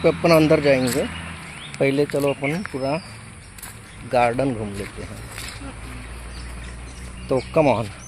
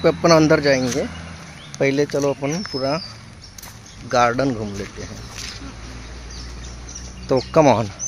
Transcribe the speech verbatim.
अपन अंदर जाएंगे, पहले चलो अपन पूरा गार्डन घूम लेते हैं। तो कम ऑन।